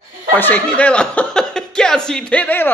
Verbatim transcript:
Poi sei qui dentro. Che si te dentro.